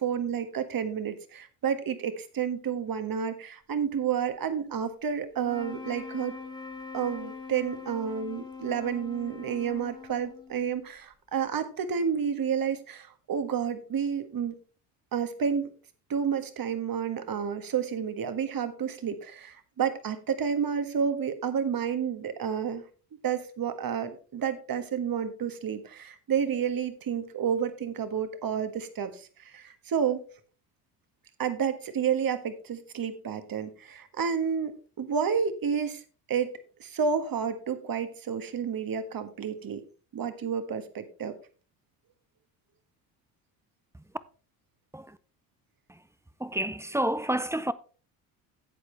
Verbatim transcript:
postponed like a ten minutes, but it extend to one hour and two hour, and after uh, like uh, uh, ten um, eleven a m or twelve a m. Uh, at the time we realize, oh god, we mm, uh, spend too much time on uh, social media, we have to sleep. But at the time also we our mind uh, does wa- uh, that doesn't want to sleep. They really think overthink about all the stuffs. So and that's really affects the sleep pattern. And why is it so hard to quit social media completely? What your perspective? Okay, so first of all,